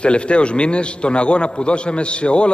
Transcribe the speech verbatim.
τελευταίους μήνες τον αγώνα που δώσαμε σε όλα